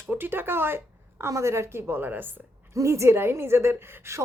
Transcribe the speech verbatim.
কোটি টাকা হয়, আমাদের আর কি বলার আছে, নিজেরাই নিজেদের